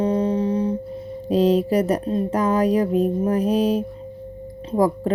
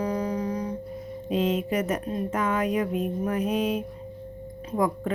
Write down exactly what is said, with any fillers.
एकदन्ताय विद्महे वक्र